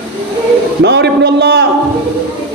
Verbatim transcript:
Mari pun Allah